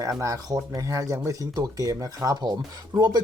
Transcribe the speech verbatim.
อนาคตนะฮะยังไม่ทิ้งตัวเกมนะครับผมรวมไป